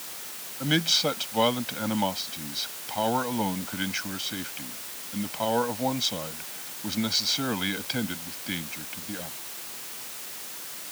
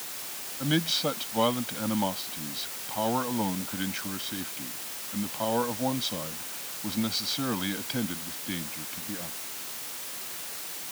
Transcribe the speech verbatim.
Amid such violent animosities, power alone could ensure safety, and the power of one side was necessarily attended with danger to the other.